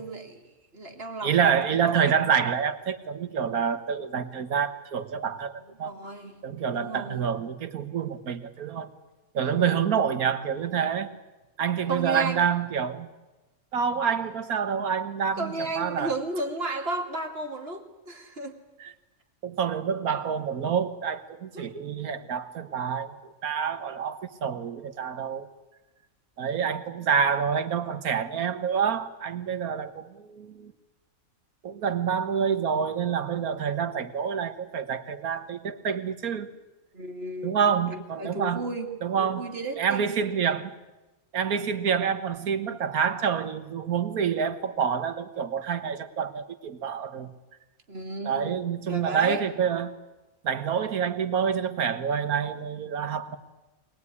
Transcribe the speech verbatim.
lại lại đau lòng. Ý là ý là thời gian rảnh là em thích giống như kiểu là tự dành thời gian thưởng cho bản thân, đúng không? Rồi. Giống kiểu là tận hưởng những cái thú vui một mình các thứ thôi. Kiểu giống người hướng nội nhỉ, kiểu như thế. Anh thì bây giờ anh, anh đang kiểu không, anh thì có sao đâu, anh đang không như anh là... hướng hướng ngoại quá, ba cô một lúc. Cũng không đến mức ba cô một lúc, anh cũng chỉ đi hẹn gặp thôi mà, anh cũng đã gọi là official với người ta đâu. Đấy, anh cũng già rồi, anh đâu còn trẻ như em nữa. Anh bây giờ là cũng cũng gần ba mươi rồi, nên là bây giờ thời gian rảnh rỗi là anh cũng phải dành thời gian đi dating đi chứ, đúng không? Còn nếu mà đúng không, em đi xin việc em đi xin việc em còn xin mất cả tháng trời thì huống gì là em không bỏ ra giống kiểu một hai ngày trong tuần em đi tìm vợ được. Ừ. Đấy, nói chung là đấy thì bây giờ rảnh rỗi thì anh đi bơi cho nó khỏe người này là học